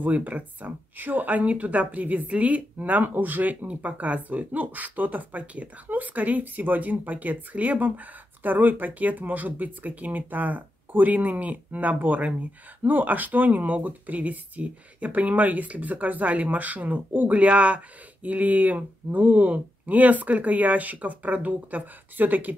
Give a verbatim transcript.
выбраться. Что они туда привезли, нам уже не показывают. Ну, что-то в пакетах. Ну, скорее всего, один пакет с хлебом, второй пакет может быть с какими-то куриными наборами. Ну, а что они могут привезти? Я понимаю, если бы заказали машину угля или, ну, несколько ящиков продуктов, все-таки